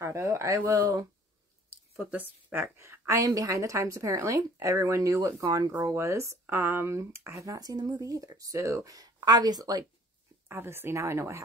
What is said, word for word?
avocado. I will flip this back. I am behind the times, apparently. Everyone knew what Gone Girl was. Um, I have not seen the movie either. So, obviously, like, obviously now I know what happened.